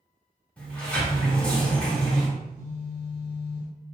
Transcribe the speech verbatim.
(no speech)